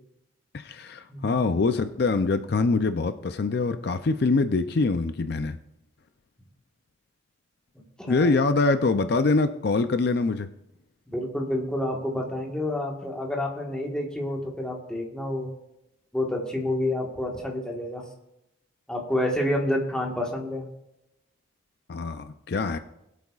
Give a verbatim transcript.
हाँ, हो सकता है। अमजद खान मुझे बहुत पसंद है और काफ़ी फिल्में देखी हैं उनकी मैंने। अच्छा। फिर याद आया तो बता देना, कॉल कर लेना मुझे। बिल्कुल बिल्कुल आपको बताएंगे, और आप अगर आपने नहीं देखी हो तो फिर आप देखना हो। बहुत अच्छी मूवी है, आपको अच्छा भी लगेगा। आपको वैसे भी अमजद खान पसंद है। हाँ, क्या है।